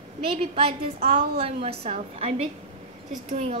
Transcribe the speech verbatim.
Maybe by this I'll learn myself. I'm just doing a